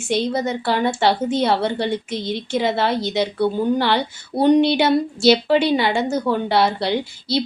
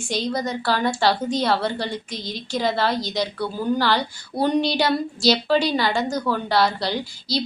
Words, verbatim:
செய்வதற்கான தகுதி அவர்களுக்கு இருக்கிறதா? இதற்கு முன்னால் உன்னிடம் எப்படி நடந்து கொண்டார்கள்?